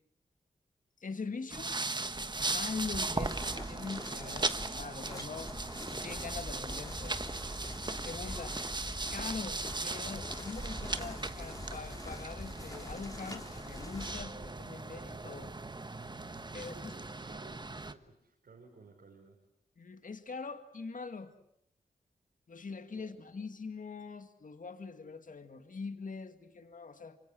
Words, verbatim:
El servicio más lo que tenemos que a lo que no tienen ganas de vender, pues pregunta, caro, pero ¿cómo me importa pagar este, algo caro? Me gusta vender y todo, pero caro con la calidad. Es caro y malo. Los chilaquiles malísimos, los waffles de verdad saben horribles. Dije, no, o sea,